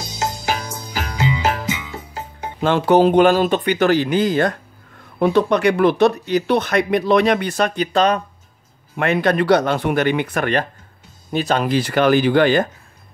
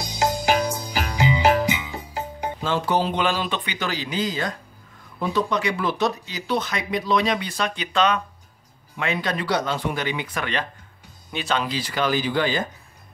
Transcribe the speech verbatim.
Nah, keunggulan untuk fitur ini ya, untuk pakai Bluetooth itu high mid low nya bisa kita mainkan juga langsung dari mixer ya. Ini canggih sekali juga ya.